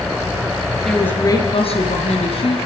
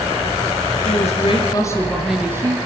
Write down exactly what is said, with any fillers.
There was great bustle behind the sheep